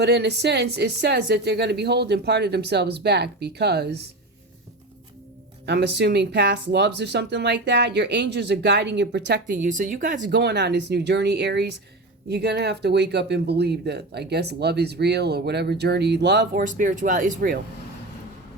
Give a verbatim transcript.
But in a sense, it says that they're going to be holding part of themselves back because, I'm assuming past loves or something like that. Your angels are guiding and protecting you. So you guys are going on this new journey, Aries. You're going to have to wake up and believe that, I guess, love is real, or whatever journey, love or spirituality is real.